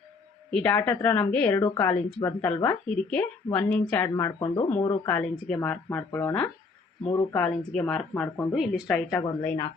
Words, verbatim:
ಈ ಡಾಟ್ ಹತ್ರ ನಮಗೆ ಎರಡು ಕಾಲು ಇಂಚ್ ಬಂತಲ್ವ, ಇದಕ್ಕೆ ಒನ್ ಇಂಚ್ ಆ್ಯಡ್ ಮಾಡಿಕೊಂಡು ಮೂರು ಕಾಲು ಇಂಚಿಗೆ ಮಾರ್ಕ್ ಮಾಡ್ಕೊಳ್ಳೋಣ. ಮೂರು ಕಾಲು ಇಂಚಿಗೆ ಮಾರ್ಕ್ ಮಾಡಿಕೊಂಡು ಇಲ್ಲಿ ಸ್ಟ್ರೈಟಾಗಿ ಒಂದು ಲೈನ್ ಹಾಕಿ